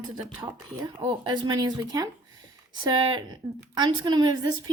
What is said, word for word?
to the top here, or as many as we can. So I'm just going to move this piece